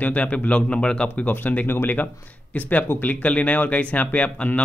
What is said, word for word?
सकते हो। तो यहाँ पे ब्लॉक नंबर का आपको एक ऑप्शन देखने को मिलेगा, इस पर आपको क्लिक कर लेना है और गाइस यहाँ पे आप अन्ना